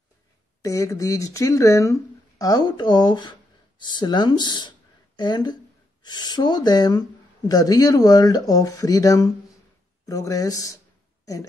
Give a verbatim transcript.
Take these children out of slums and show them the real world of freedom, progress, and